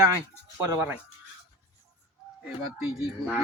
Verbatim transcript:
তাই পরে বাড়াই এবার তুই কি